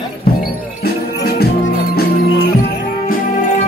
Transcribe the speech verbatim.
(no speech)